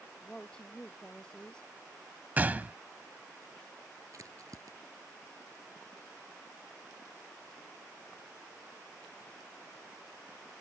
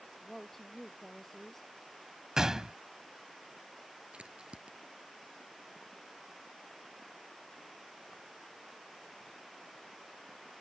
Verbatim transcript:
Woe to you, Pharisees!